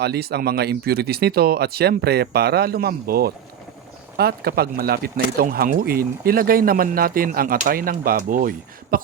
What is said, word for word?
alis ang mga impurities nito at syempre para lumambot. At kapag malapit na itong hanguin, ilagay naman natin ang atay ng baboy.